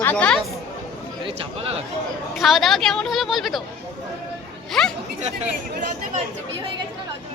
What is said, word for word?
আকাশ খাওয়া দাওয়া কেমন হলো বলবে তো? হ্যাঁ